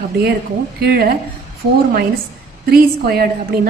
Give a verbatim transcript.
அப்படியே இருக்கும். கீழே ஃபோர் மைனஸ் த்ரீ ஸ்கொயர்டு அப்படின்னா